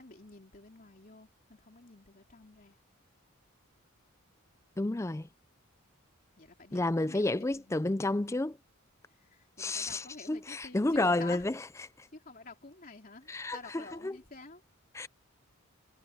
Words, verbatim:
bị nhìn từ bên ngoài vô, mình không có nhìn từ ở trong ra. Đúng rồi. Vậy là, phải là mình phải giải quyết từ bên trong trước. Phải đúng rồi, mình phải chứ không phải đọc cuốn này hả? Tao đọc lộn hay sao?